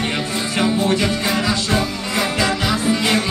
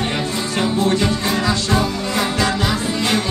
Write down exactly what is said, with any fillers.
Нет, все будет хорошо.